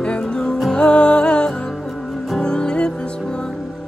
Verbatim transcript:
and the world will live as one.